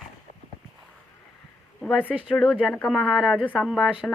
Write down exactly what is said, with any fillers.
వశిష్ఠుడు జనక మహారాజు సంభాషణ.